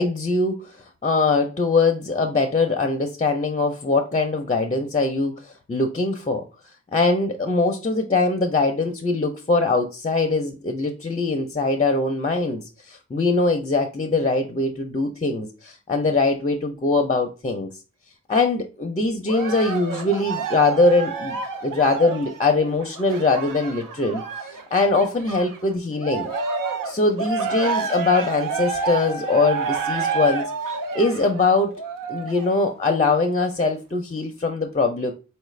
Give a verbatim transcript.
guides you uh, towards a better understanding of what kind of guidance are you looking for. And most of the time the guidance we look for outside is literally inside our own minds. We know exactly the right way to do things and the right way to go about things. And these dreams are usually rather and rather are emotional rather than literal, and often help with healing. So these dreams about ancestors or deceased ones is about, you know, allowing ourselves to heal from the problem